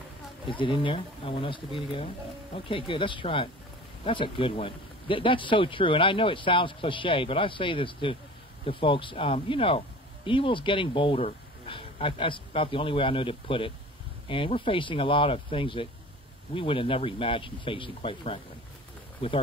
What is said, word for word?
Is it in there? I want us to be together. Okay, good. Let's try it. That's a good one. Th that's so true. And I know it sounds cliche, but I say this to, to folks. Um, you know, evil's getting bolder. I, that's about the only way I know to put it. And we're facing a lot of things that we would have never imagined facing, quite frankly.